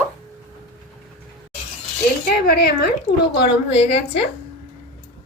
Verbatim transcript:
তেলটা এবারে আমার পুরো গরম হয়ে গেছে।